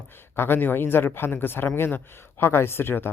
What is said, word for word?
가거니와 인자를 파는 그 사람에게는 화가 있으리로다.